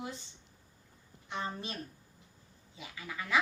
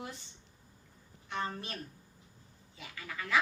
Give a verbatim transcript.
Amin. Ya, anak-anak.